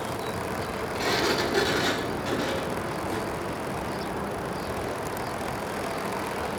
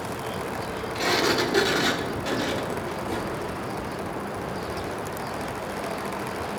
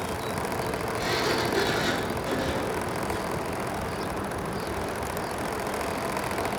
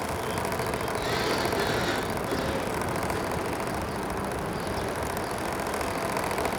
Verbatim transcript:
(no speech)